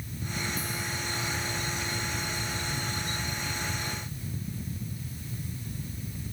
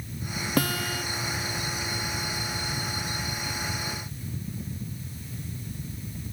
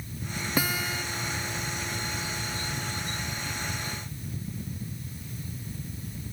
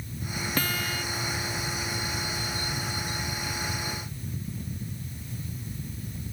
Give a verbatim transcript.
(no speech)